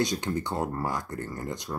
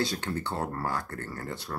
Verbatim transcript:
It can be called marketing, and that's what I'm